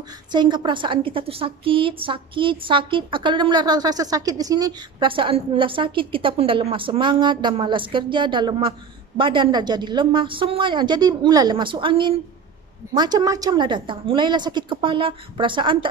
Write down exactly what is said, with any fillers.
sehingga perasaan kita tuh sakit, sakit, sakit. Kalau udah mulai rasa sakit di sini, perasaan mulai sakit, kita pun udah lemah semangat, dah malas kerja, dah lemah badan, dah jadi lemah, semuanya. Jadi mulailah masuk angin, macam-macam lah datang. Mulailah sakit kepala, perasaan tak